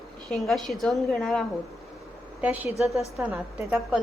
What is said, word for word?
शेंगा शिजवून घेणार आहोत. त्या शिजत असताना त्याचा कलर